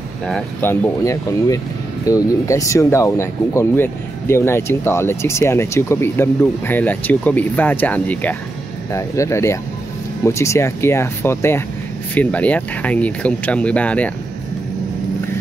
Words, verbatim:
Đấy, toàn bộ nhé, còn nguyên. Từ những cái xương đầu này cũng còn nguyên. Điều này chứng tỏ là chiếc xe này chưa có bị đâm đụng hay là chưa có bị va chạm gì cả. Đấy, rất là đẹp. Một chiếc xe Kia Forte phiên bản S hai nghìn không trăm mười ba đấy ạ.